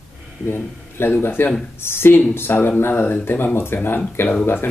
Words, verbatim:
Bien, la educación sin saber nada del tema emocional, que la educación